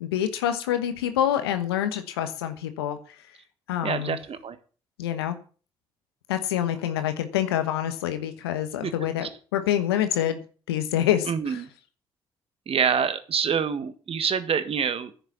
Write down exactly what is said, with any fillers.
be trustworthy people and learn to trust some people. Yeah, Um, definitely. you know, that's the only thing that I could think of, honestly, because of the way that we're being limited these days. Mhm. Yeah, so you said that, you know